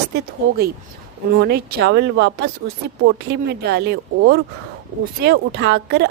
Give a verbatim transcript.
स्थित हो गई। उन्होंने चावल वापस उसी पोटली में डाले और उसे उठाकर